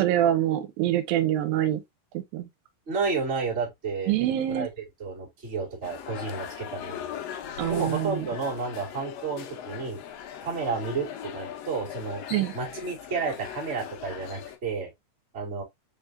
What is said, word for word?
それはもう見る権利はないっていうか。ないよないよ、だって、えー、プライベートの企業とか個人がつけたり、でもほとんどのなんだ犯行の時にカメラを見るってなると、その、はい、待ち見つけられたカメラとかじゃなくて、あの